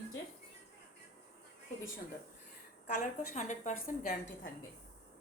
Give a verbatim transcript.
প্রিন্টের, খুবই সুন্দর। কালার কোশ হান্ড্রেড পারসেন্ট গ্যারান্টি থাকবে।